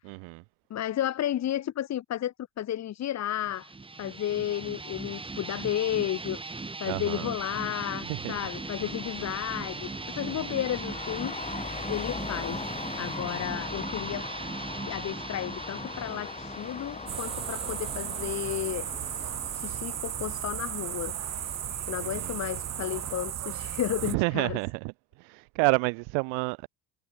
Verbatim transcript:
Uhum. Mas eu aprendi, tipo assim, fazer truque, fazer ele girar, fazer ele, ele, tipo, dar beijo, fazer ele Aham. rolar, sabe? Fazer zigue-zague. Essas bobeiras assim, ele faz. Agora, eu queria adestrar ele tanto para latido quanto para poder fazer xixi e cocô só na rua. Eu não aguento mais ficar limpando sujeira dentro de casa. Cara, mas isso é uma.